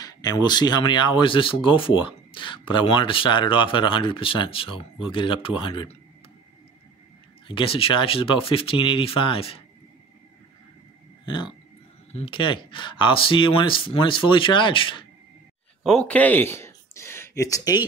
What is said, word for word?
and we'll see how many hours this will go for. But I wanted to start it off at one hundred percent, so we'll get it up to one hundred. I guess it charges about fifteen eighty-five. Well, okay. I'll see you when it's when it's fully charged. Okay, it's eight